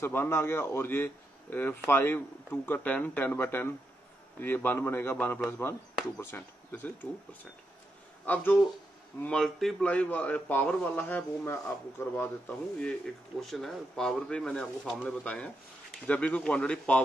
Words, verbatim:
One आ गया और ये फाइव टू का टेन, टेन बाय टेन, ये वन बनेगा, one plus one two percent, this is two percent. अब जो मल्टीप्लाई पावर वाला है वो मैं आपको करवा देता हूँ। ये एक क्वेश्चन है, पावर पे मैंने आपको फॉर्मूले बताए हैं। जब भी कोई क्वांटिटी पावर